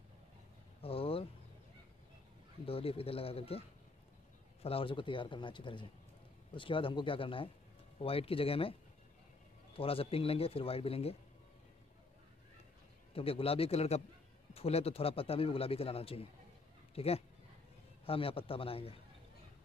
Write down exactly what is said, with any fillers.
और दो लीफ इधर लगा करके फ्लावर्स को तैयार करना है अच्छी तरह से। उसके बाद हमको क्या करना है, वाइट की जगह में थोड़ा सा पिंक लेंगे, फिर वाइट भी लेंगे, क्योंकि गुलाबी कलर का फूल है तो थोड़ा पत्ता भी गुलाबी कलर आना चाहिए। ठीक है, हम यहाँ पत्ता बनाएंगे।